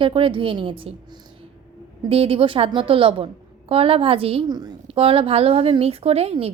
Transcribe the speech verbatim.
পরিষ্কার করে ধুয়ে নিয়েছি। দিয়ে দিব স্বাদ মতো লবণ। করলা ভাজি করলা ভালোভাবে মিক্স করে নিব।